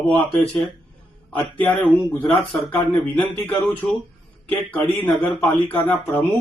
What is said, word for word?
આપે છે. અત્યારે હું ગુજરાત સરકારને વિનંતી કરું છું કે કડી નગરપાલિકાના પ્રમુખ